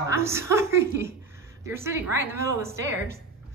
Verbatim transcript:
I'm sorry. You're sitting right in the middle of the stairs.